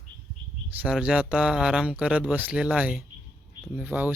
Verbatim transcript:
सर्जा आता आराम करत बसलेला आहे, तुम्ही पाहू